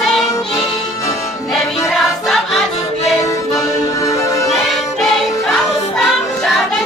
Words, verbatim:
piosenki, nie mi wracam ani piętni. Nie pyta ustam żaden